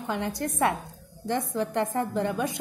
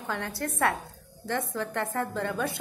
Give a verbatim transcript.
લખવાના છે સાત. દસ વત્તા સાત બરાબર